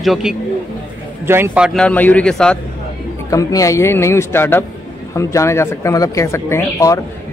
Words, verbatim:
जो कि joint partner Mayuri के साथ कंपनी आई है, न्यू स्टार्टअप हम जाने जा सकते हैं, मतलब कह सकते हैं। और